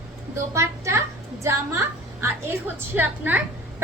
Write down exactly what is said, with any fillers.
দোপাট্টা, জামা, আর এই হচ্ছে আপনার